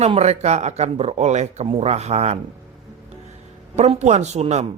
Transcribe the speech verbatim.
mereka akan beroleh kemurahan. Perempuan Sunem